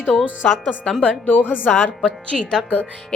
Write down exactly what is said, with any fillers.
ਤੋਂ ਸੱਤ ਸਤੰਬਰ ਦੋ ਹਜ਼ਾਰ ਪੱਚੀ ਤੱਕ